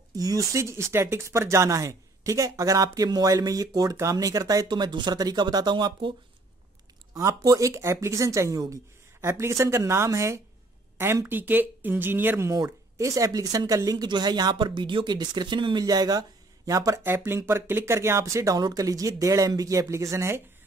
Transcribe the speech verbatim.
Usage statics पर जाना है। ठीक है, अगर आपके मोबाइल में ये कोड काम नहीं करता है तो मैं दूसरा तरीका बताता हूं आपको। आपको एक एप्लीकेशन चाहिए होगी, एप्लीकेशन का नाम है एम टी के इंजीनियर मोड। इस एप्लीकेशन का लिंक जो है यहां पर वीडियो के डिस्क्रिप्शन में मिल जाएगा। यहां पर ऐप लिंक पर क्लिक करके आप इसे डाउनलोड कर लीजिए। डेढ़ एमबी की एप्लीकेशन है।